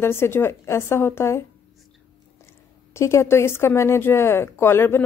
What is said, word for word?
अंदर से जो है ऐसा होता है। ठीक है, तो इसका मैंने जो है कॉलर बना